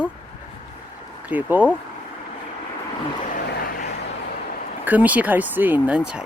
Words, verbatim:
그리고 금시 갈 수 있는 자유.